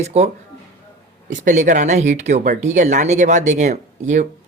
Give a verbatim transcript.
इसको इस पे लेकर आना है हीट के ऊपर, ठीक है। लाने के बाद देखें ये